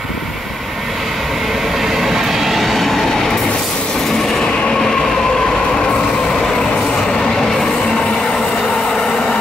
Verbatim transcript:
(no speech)